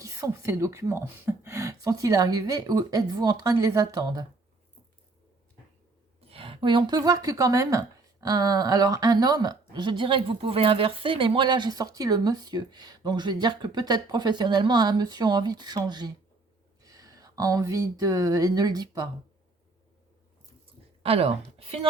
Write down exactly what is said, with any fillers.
Qui sont ces documents? Sont-ils arrivés ou êtes-vous en train de les attendre? Oui, on peut voir que quand même, un, alors un homme, je dirais que vous pouvez inverser, mais moi là j'ai sorti le monsieur. Donc je vais dire que peut-être professionnellement, un monsieur a envie de changer. A envie de... et ne le dit pas. Alors, finalement,